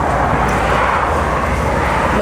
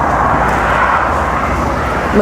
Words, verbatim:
(no speech)